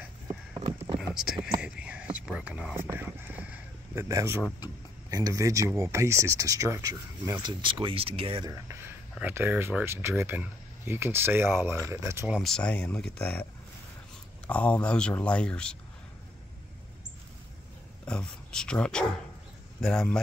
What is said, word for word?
Oh, it's too heavy. It's broken off now. But those were individual pieces to structure, melted, squeezed together. Right there is where it's dripping. You can see all of it. That's what I'm saying. Look at that. All those are layers of structure that I made.